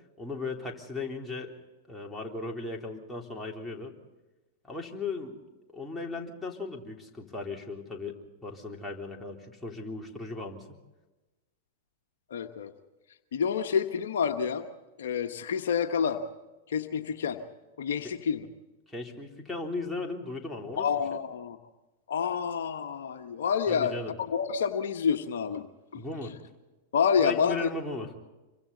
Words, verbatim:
Onu böyle taksiden inince e, Margot Robbie'yle yakaladıktan sonra ayrılıyordu. Ama şimdi onunla evlendikten sonra da büyük sıkıntılar yaşıyordu tabii parasını kaybedene kadar. Çünkü sonuçta bir uyuşturucu bağımlısı. Evet, evet. Bir de onun şey film vardı ya. E, Sıkıysa Yakala. Catch Me If You Can. O gençlik filmi. Catch Me If You Can, onu izlemedim. Duydum ama. O nasıl bir şey? Aa, var ya. Ama bu akşam bunu izliyorsun abi. Bu mu? Var ya. Bana... mi bu mu?